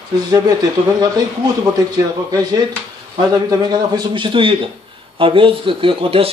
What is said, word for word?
Esse G B T, estou vendo que ela está em curto, vou ter que tirar de qualquer jeito, mas a vitamina foi substituída. Às vezes o que acontece